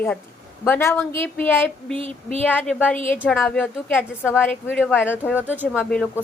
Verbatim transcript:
હતી। બનાવ અંગે પીઆઈ બી આર રેબારીએ જણાવ્યું હતું કે આજે સવારે એક વિડીયો વાયરલ થયો હતો જેમાં બે લોકો